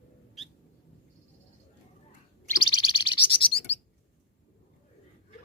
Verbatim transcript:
(no speech)